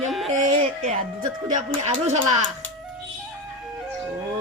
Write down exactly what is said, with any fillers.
দুজত করে আপুনি আৰু চালা